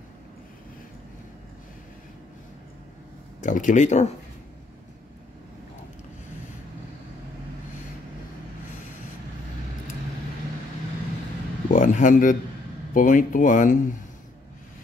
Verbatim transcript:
Calculator. one hundred point one